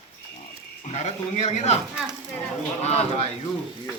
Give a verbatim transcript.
കര തൂങ്ങി ഇറങ്ങിയതാ.